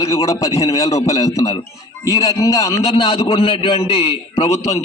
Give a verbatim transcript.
కూడా పదిహేను వేల రూపాయలు వేస్తున్నారు. ఈ రకంగా అందరిని ఆదుకుంటున్నటువంటి ప్రభుత్వం